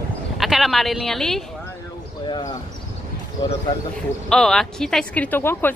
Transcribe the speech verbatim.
Aquela amarelinha ali? Lá é o, é a Laboratório da Fofa. Ó, aqui tá escrito alguma coisa.